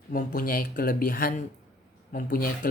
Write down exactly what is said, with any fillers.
mempunyai kelebihan mempunyai